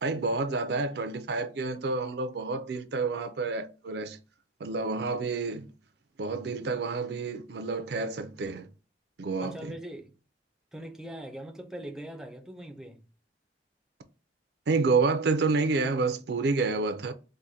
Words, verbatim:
भाई बहुत ज्यादा है, ट्वेंटी फाइव के में तो हम लोग बहुत दिन तक वहां पर रेस्ट, मतलब वहां भी बहुत दिन तक वहां भी मतलब ठहर सकते हैं गोवा अच्छा पे। वैसे तूने किया है क्या, मतलब पहले गया था क्या तू वहीं पे? नहीं, गोवा पे तो नहीं गया, बस पूरी गया हुआ था।